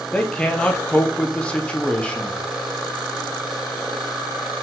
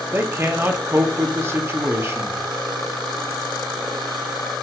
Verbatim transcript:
They cannot cope with the situation.